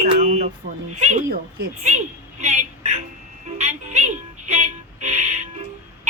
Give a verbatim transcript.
sound of falling through your kids. C says and C says